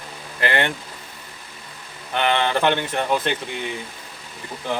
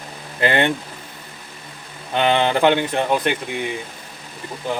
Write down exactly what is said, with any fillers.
And uh, the following is uh, all safe to be, to be uh,